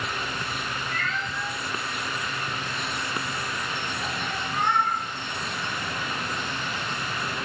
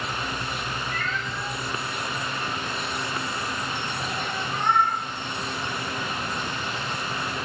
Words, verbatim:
(no speech)